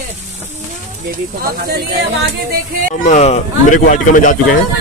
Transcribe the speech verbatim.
Baby को। अब चलिए अब आगे देखें। हम मेरे को वाटिका में जा चुके हैं।